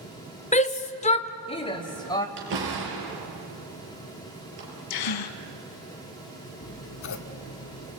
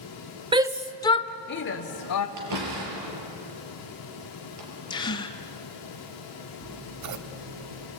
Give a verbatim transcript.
Mister Penis. Uh,